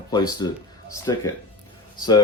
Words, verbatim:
place to stick it. So